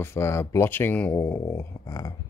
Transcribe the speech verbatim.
of uh, blotching or uh,